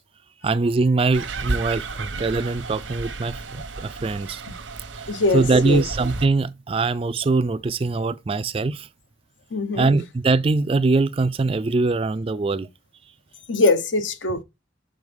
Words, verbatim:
I'm using my mobile phone rather than talking with my f- uh, friends. So Yes, that is yes. something I'm also noticing about myself, and that is a real concern everywhere around the world. Yes, it's true.